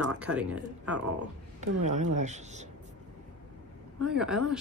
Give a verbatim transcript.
not cutting it at all. Look at my eyelashes. Oh, your eyelashes